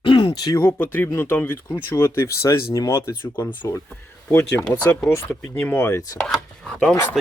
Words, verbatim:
чи його потрібно там відкручувати, все, знімати цю консоль. Потім оце просто піднімається. Там